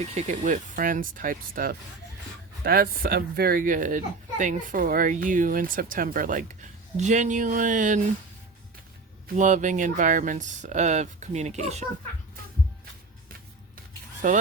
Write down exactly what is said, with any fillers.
kick it with friends type stuff. That's a very good thing for you in September. Like genuine, loving environments of communication.